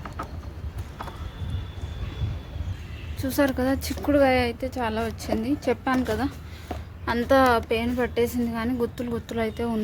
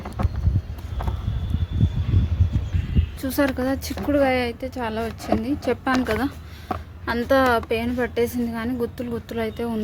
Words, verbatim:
చూసారు కదా, చిక్కుడుకాయ అయితే చాలా వచ్చింది. చెప్పాను కదా, అంతా పెయిన్ పట్టేసింది కానీ గుత్తులు గుత్తులు అయితే ఉంది.